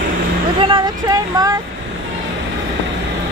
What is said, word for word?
We've been on the train, Mark.